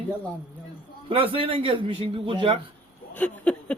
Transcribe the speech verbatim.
Yalan yalan. Pırasayla gezmişsin bir kucak.